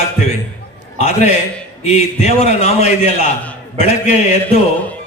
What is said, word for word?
ಆಗ್ತೇವೆ. ಆದ್ರೆ ಈ ದೇವರ ನಾಮ ಇದೆಯಲ್ಲ, ಬೆಳಗ್ಗೆ ಎದ್ದು